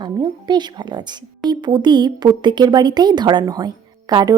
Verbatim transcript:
আমিও বেশ ভালো আছি। এই প্রদীপ প্রত্যেকের বাড়িতেই ধরানো হয়, কারোর